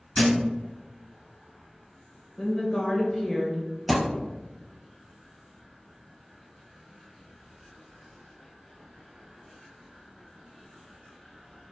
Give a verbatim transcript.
Then the guard appeared.